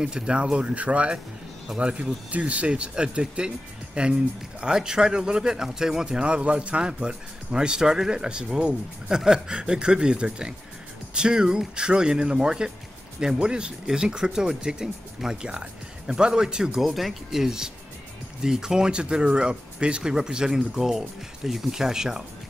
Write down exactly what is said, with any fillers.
to download and try. A lot of people do say it's addicting, and I tried it a little bit. I'll tell you one thing, I don't have a lot of time, but when I started it, I said, whoa, it could be addicting. Two trillion in the market. And what is, isn't crypto addicting? My God. And by the way, too, GoldInk is the coins that are uh, basically representing the gold that you can cash out.